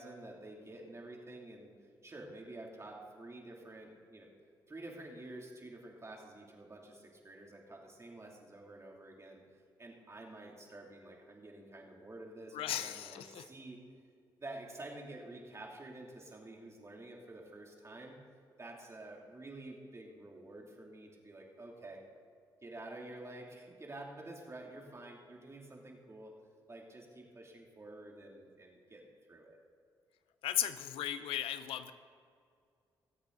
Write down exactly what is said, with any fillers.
that they get and everything. And sure, maybe I've taught three different, you know, three different years, two different classes, each of a bunch of sixth graders. I've taught the same lessons over and over again. And I might start being like, I'm getting kind of bored of this. Right. But then I see that excitement get recaptured into somebody who's learning it for the first time. That's a really big reward for me to be like, okay, get out of your, like, get out into this rut. You're fine. You're doing something cool. Like, just keep pushing forward and, and getting through it. That's a great way. I love that.